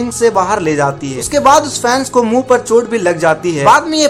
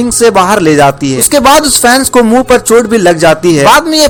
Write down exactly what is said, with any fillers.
से बाहर ले जाती है। उसके बाद उस फैंस को मुंह पर चोट भी लग जाती है। बाद में ये